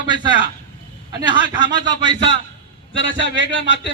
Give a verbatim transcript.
पैसा आणि हा घामाचा पैसा जर अशा वेगळ्या माध्यम